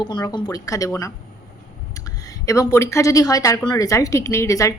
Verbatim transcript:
কোনো রকম পরীক্ষা দেবো না, এবং পরীক্ষা যদি হয় তার কোনো রেজাল্ট ঠিক নেই, রেজাল্ট